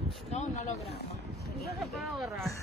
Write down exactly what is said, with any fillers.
No, un holograma. Eso se puede borrar.